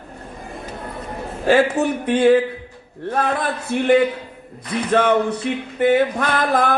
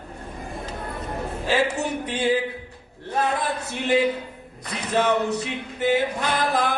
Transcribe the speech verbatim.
एकुलती एक लाडाची लेक जिजाऊ शिकते भाला.